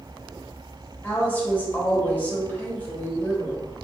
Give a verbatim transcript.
Alice was always so painfully liberal.